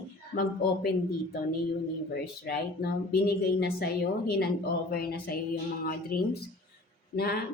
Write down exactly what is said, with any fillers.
mag-open dito ni universe, right? No? Binigay na sa'yo, hinand over na sa'yo yung mga dreams na